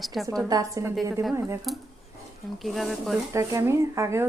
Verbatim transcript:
চেষ্টা করব দারচিনি দিয়ে দেব। এই দেখো আমি কিভাবে করি। দুধটাকে আমি আগেও